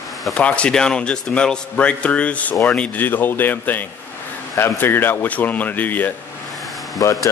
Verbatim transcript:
epoxy down on just the metal breakthroughs, or I need to do the whole damn thing. I haven't figured out which one I'm going to do yet. But uh,